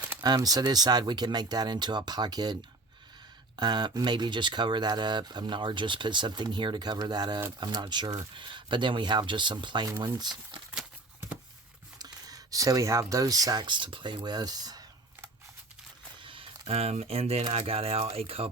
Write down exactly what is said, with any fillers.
Um, so this side, we can make that into a pocket. Uh, maybe just cover that up. I'm not, or just put something here to cover that up. I'm not sure. But then we have just some plain ones. So we have those sacks to play with. Um, and then I got out a couple